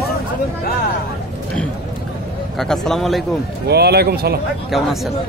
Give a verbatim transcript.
কাকা আসসালামু আলাইকুম। ওয়ালাইকুম সালাম। কেমন আছেন?